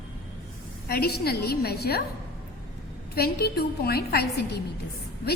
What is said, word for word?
Additionally, measure twenty-two point five centimeters.